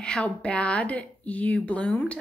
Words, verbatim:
how bad you bloomed.